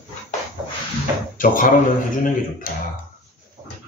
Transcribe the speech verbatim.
저 가루는 해주는 게 좋다.